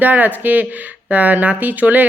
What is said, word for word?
আর আজকে নাতি চলে